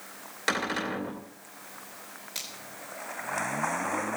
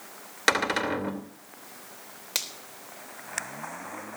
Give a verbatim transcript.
(no speech)